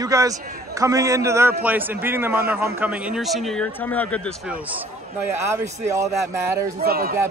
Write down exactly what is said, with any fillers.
You guys coming into their place and beating them on their homecoming in your senior year, tell me how good this feels. No, yeah, obviously all that matters and stuff like that.